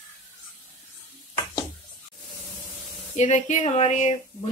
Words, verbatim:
ये देखिए हमारी ये